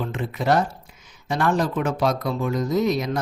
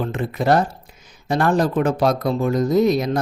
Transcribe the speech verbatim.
கொண்டிருக்கிறார். இந்த நாளில் கூட பார்க்கும் பொழுது என்ன